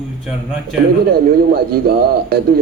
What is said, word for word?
ကျွန်တော်နော်ကျန်တော့ဒီမျိုးမျိုးမှကြီးကသူ